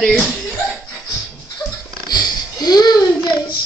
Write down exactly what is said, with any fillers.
Guys.